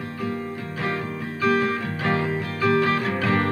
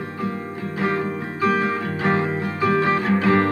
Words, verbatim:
(no speech)